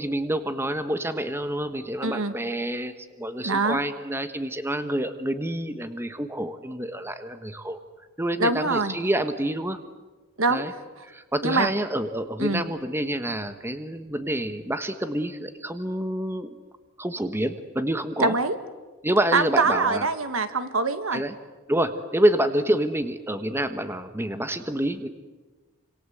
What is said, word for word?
Thì mình đâu có nói là mỗi cha mẹ đâu, đúng không? Mình sẽ nói Ừm, bạn ừm. bè, mọi người xung Đó. quanh, đấy, thì mình sẽ nói là người ở người đi là người không khổ, nhưng người ở lại mới là người khổ. Lúc đấy người Đúng ta cũng phải rồi. suy nghĩ lại một tí, đúng không? Đúng. Đấy. Và thứ Nhưng hai mà nhá, ở ở ở Việt Nam ừm. có vấn đề như này là cái vấn đề bác sĩ tâm lý lại không không phổ biến, gần như không Đồng có. ý. Nếu bạn bây giờ Hông, bạn có bảo rồi là đó, nhưng mà không phổ biến thôi. đấy, đấy, đúng rồi, nếu bây giờ bạn giới thiệu với mình ấy, ở Việt Nam bạn bảo mình là bác sĩ tâm lý